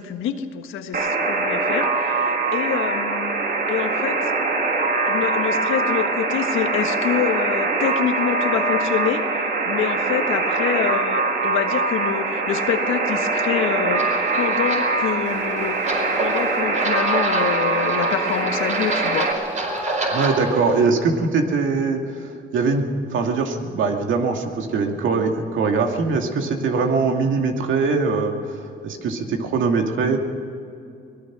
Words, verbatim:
public, donc ça c'est ce qu'on voulait faire. Et, euh, et en fait, le, le stress de notre côté, c'est est-ce que euh, techniquement tout va fonctionner, mais en fait après, euh, on va dire que le, le spectacle il se crée euh, pendant que, pendant que finalement euh, la performance a lieu, tu vois. Ouais, d'accord. Et est-ce que tout était... Il y avait une... Enfin, je veux dire, je... bah, évidemment, je suppose qu'il y avait une choré... chorégraphie, mais est-ce que c'était vraiment millimétré euh... Est-ce que c'était chronométré?